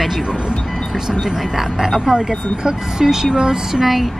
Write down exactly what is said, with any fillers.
veggie roll or something like that. But I'll probably get some cooked sushi rolls tonight.